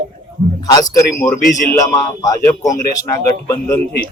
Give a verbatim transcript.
ખાસ કરી મોરબી જિલ્લામાં ભાજપ કોંગ્રેસના ગઠબંધનથી